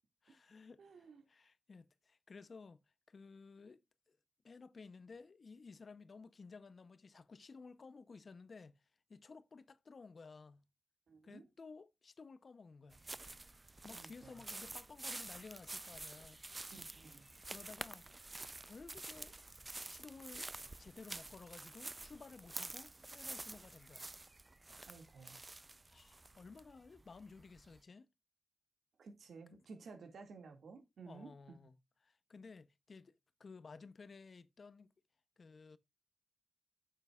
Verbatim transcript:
예, 그래서 그 맨 앞에 있는데 이, 이 사람이 너무 긴장한 나머지 자꾸 시동을 꺼먹고 있었는데 이 초록불이 딱 들어온 거야. 그래 음, 또 시동을 꺼먹은 거야. 막 뒤에서 막 이제 빵빵거리면 난리가 났을 거 아니야. 음, 그러다가 결국에 시동을 제대로 못 걸어가지고 출발을 못하고 빨간 신호가 된 거야. 아이고. 얼마나 마음 졸이겠어, 그치? 그치. 그 뒷차도 짜증나고. 어, 음, 어. 근데 이제 그 맞은편에 있던 그